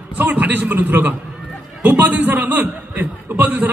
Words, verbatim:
성을 받으신 분은 들어가. 못 받은 사람은 예, 못 받은 사람